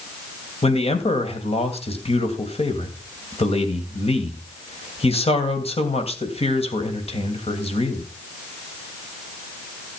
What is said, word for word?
When the Emperor had lost his beautiful favourite, the Lady Li, he sorrowed so much that fears were entertained for his reason.